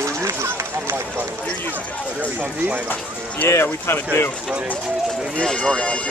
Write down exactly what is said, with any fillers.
We're using it. I'm like, you're using it. Yeah, we kind of do.